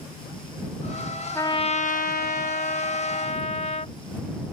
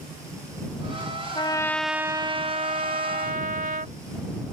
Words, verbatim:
(no speech)